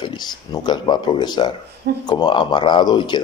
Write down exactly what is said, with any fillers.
feliz, nunca va a progresar, como amarrado y quedado.